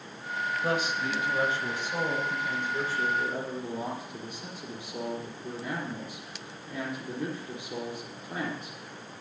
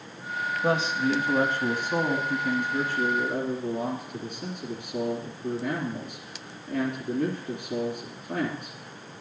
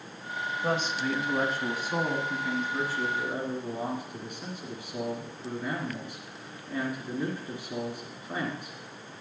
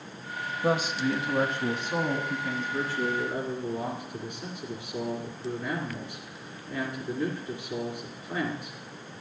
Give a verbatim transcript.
Thus, the intellectual soul contains virtually whatever belongs to the sensitive soul of brute animals, and to the nutritive souls of plants.